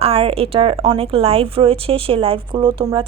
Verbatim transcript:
আর এটার অনেক লাইভ রয়েছে, সেই লাইভগুলো তোমরা